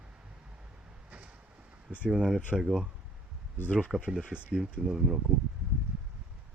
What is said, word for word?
Wszystkiego najlepszego. Zdrówka przede wszystkim w tym nowym roku.